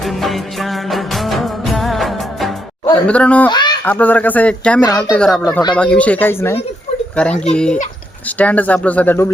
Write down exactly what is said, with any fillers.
तर मित्रांनो, आपलं जरा कसं आहे, कॅमेरा हलतोय जरा आपला थोडा, बाकी विषय काहीच नाही, कारण की स्टँडच आपलं सध्या डुबलं.